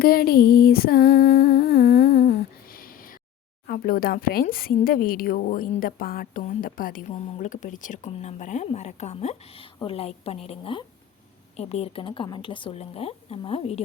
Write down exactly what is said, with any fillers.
கணேசா. அவ்வளோதான் ஃப்ரெண்ட்ஸ், இந்த வீடியோ இந்த பாட்டும் இந்த பதிவும் உங்களுக்கு பிடிச்சிருக்கும்னு நம்புகிறேன். மறக்காமல் ஒரு லைக் பண்ணிவிடுங்க. எப்படி இருக்குன்னு கமெண்ட்டில் சொல்லுங்கள். நம்ம வீடியோ